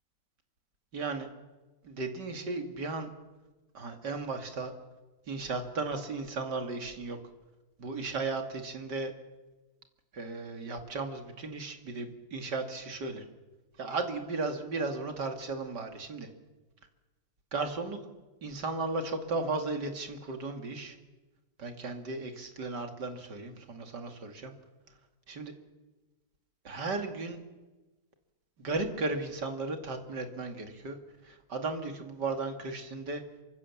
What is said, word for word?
Yani dediğin şey bir an, hani en başta, inşaatta nasıl insanlarla işin yok. Bu iş hayatı içinde e, yapacağımız bütün iş, bir de inşaat işi şöyle. Ya hadi biraz biraz onu tartışalım bari. Şimdi garsonluk insanlarla çok daha fazla iletişim kurduğum bir iş. Ben kendi eksiklerini artlarını söyleyeyim. Sonra sana soracağım. Şimdi her gün garip garip insanları tatmin etmen gerekiyor. Adam diyor ki bu bardağın köşesinde